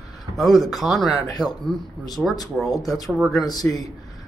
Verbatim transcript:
Oh, the Conrad Hilton, Resorts World. That's where we're going to see